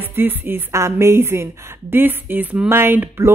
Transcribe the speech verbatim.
This is amazing. This is mind blowing.